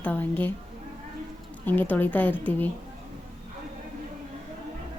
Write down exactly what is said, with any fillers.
ಹಂಗೆ ಹಂಗೆ ತೊಳಿತಾ ಇರ್ತೀವಿ.